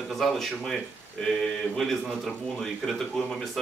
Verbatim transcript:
Казали, що ми вилізли на трибуну і критикуємо місцеве